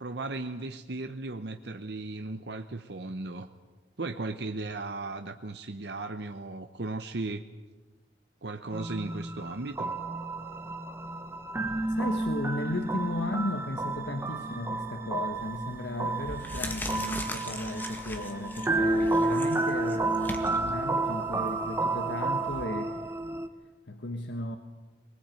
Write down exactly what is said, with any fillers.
provare a investirli o metterli in un qualche fondo. Tu hai qualche idea da consigliarmi o conosci qualcosa in questo ambito? Sai, su, nell'ultimo anno ho pensato tantissimo a questa cosa, mi sembra davvero strano parlare proprio ora, perché veramente è un ambito in cui ho riflettuto tanto e a cui mi sono